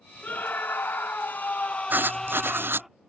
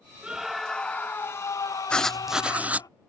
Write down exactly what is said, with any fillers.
(no speech)